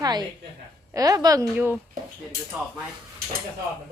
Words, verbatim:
ไข่เออเบิ่งอยู่เปลี่ยนกระสอบไหมกระสอบ